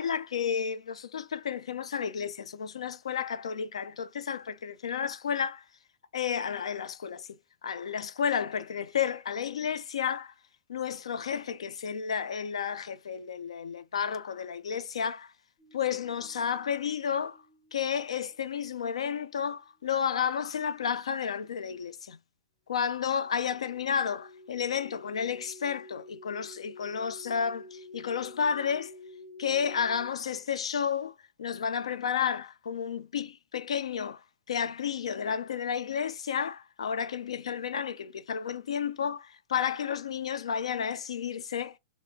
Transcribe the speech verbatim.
en la que nosotros pertenecemos a la iglesia, somos una escuela católica, entonces al pertenecer a la escuela, eh, a, la, a la escuela, sí, a la escuela al pertenecer a la iglesia, nuestro jefe, que es el, el jefe, el, el, el párroco de la iglesia, pues nos ha pedido que este mismo evento lo hagamos en la plaza delante de la iglesia. Cuando haya terminado el evento con el experto y con los, y con los, um, y con los padres, que hagamos este show, nos van a preparar como un pequeño teatrillo delante de la iglesia, ahora que empieza el verano y que empieza el buen tiempo, para que los niños vayan a exhibirse